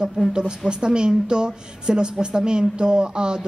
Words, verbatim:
appunto lo spostamento, se lo spostamento uh,